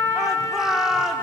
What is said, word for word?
(no speech)